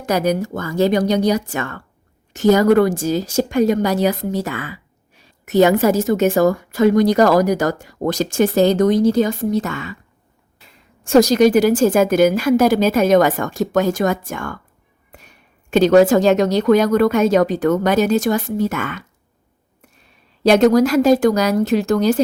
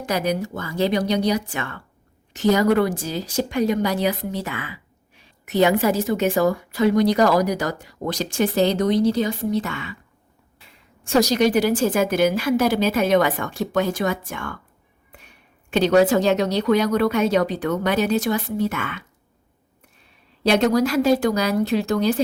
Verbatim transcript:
했다는 왕의 명령이었죠. 귀양으로 온 지 십팔 년 만이었습니다. 귀양살이 속에서 젊은이가 어느덧 오십칠 세의 노인이 되었습니다. 소식을 들은 제자들은 한달음에 달려와서 기뻐해 주었죠. 그리고 정약용이 고향으로 갈 여비도 마련해 주었습니다. 약용은 한 달 동안 귤동에